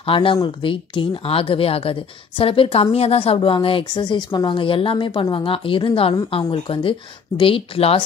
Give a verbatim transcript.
ஆனால் உங்களுக்கு weight gain ஆகவே ஆகாது. சில பேர் கம்மியாக தான் சாப்பிடுவாங்க, எக்ஸசைஸ் பண்ணுவாங்க, எல்லாமே பண்ணுவாங்க, இருந்தாலும் அவங்களுக்கு வந்து வெயிட் லாஸ்